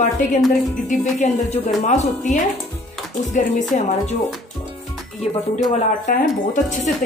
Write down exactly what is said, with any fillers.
आटे के अंदर, डिब्बे के अंदर जो गर्माश होती है, उस गर्मी से हमारा जो ये भटूरे वाला आटा है बहुत अच्छे से